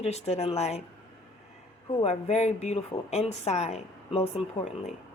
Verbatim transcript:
understood in life, who are very beautiful inside, most importantly.